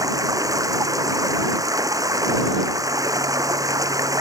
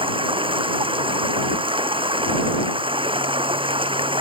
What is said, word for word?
(no speech)